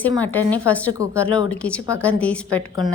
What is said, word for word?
మటన్ని first కుక్కర్లో ఉడికించి పక్కన తీసి పెట్టుకున్నాను.